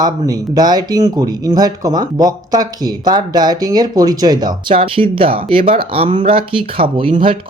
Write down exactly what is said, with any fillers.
লাভ নেই, ডায়েটিং করি invert comma বক্তাকে তার ডায়েটিং এর পরিচয় দাও। চার, সিদ্ধা এবার আমরা কি খাবো ইনভার্ট